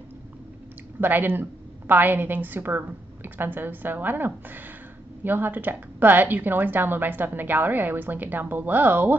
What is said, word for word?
but I didn't buy anything super expensive, so I don't know. You'll have to check. But you can always download my stuff in the gallery. I always link it down below.